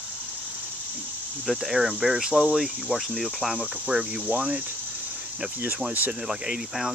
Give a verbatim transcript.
You let the air in very slowly. You watch the needle climb up to wherever you want it. Now, if you just want to sit in it like eighty pounds,